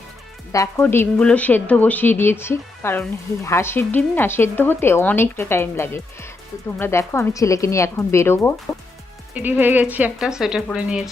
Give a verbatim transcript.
দেখো ডিমগুলো সেদ্ধ বসিয়ে দিয়েছি, কারণ হাঁসের ডিম না সেদ্ধ হতে অনেকটা টাইম লাগে। তো তোমরা দেখো আমি ছেলেকে নিয়ে এখন বেরোবো। রেডি হয়ে গেছি, একটা সোয়েটার পরে নিয়েছি।